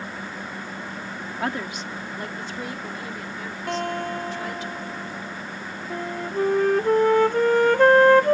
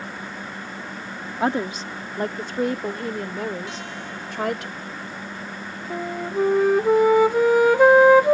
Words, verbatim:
Others, like the three Bohemian Mirrors, tried to